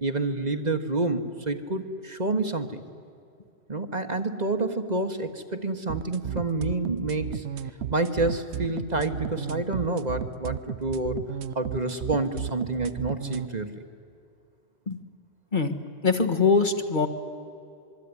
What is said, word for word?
even leave the room so it could show me something. You know, and, and the thought of a ghost expecting something from me makes my chest feel tight because I don't know what, what to do or how to respond to something I cannot see clearly. Hmm. If a ghost